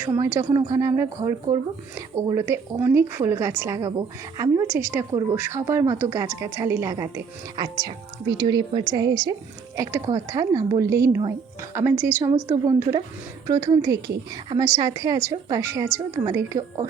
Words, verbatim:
সময় যখন ওখানে আমরা ঘর করব ওগুলোতে অনেক ফুল গাছ লাগাবো। আমিও চেষ্টা করব সবার মতো গাছগাছালি লাগাতে। আচ্ছা, ভিডিওর এ পর্যায়ে এসে একটা কথা না বললেই নয়। আমার যে সমস্ত বন্ধুরা প্রথম থেকেই আমার সাথে আছো, পাশে আছো, তোমাদেরকে